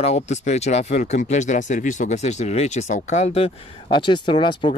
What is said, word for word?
ora optsprezece la fel, când pleci de la serviciu, o găsești rece sau caldă, acest rolas program